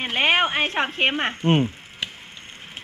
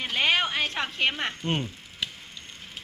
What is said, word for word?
เห็นแล้วไอ้ชอบเค็มอ่ะอืม